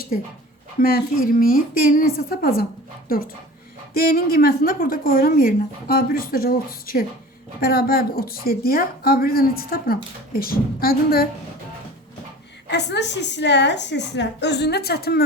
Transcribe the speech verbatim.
Mənfi iyirmi. D-nin neçə tapacam? dörd. D-nin qiymətini də burada qoyuram yerinə. A bir üstəcə otuz iki bərabərdir otuz yeddiyə. A biri də neçə tapıram? beş. Aydındır. Əslində silsilə, silsilə özündə çətin